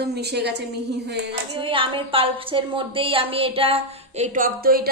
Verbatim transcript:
মিশে গেছে, মিহি হয়ে গেছে। ওই আমের পাল্পসের মধ্যেই আমি এটা এই টক দইটা